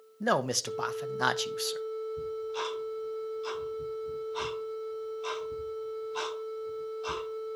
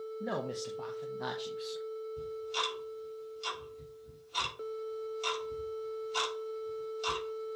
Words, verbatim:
No, Mister Boffin, not you, sir.